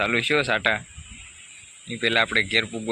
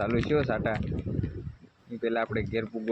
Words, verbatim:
ચાલુ છો સાટા એ પહેલાં આપણે ઘેર પૂગવા